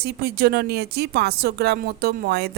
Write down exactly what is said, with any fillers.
রেসিপির জন্য নিয়েছি পাঁচশো গ্রাম মতো ময়দা,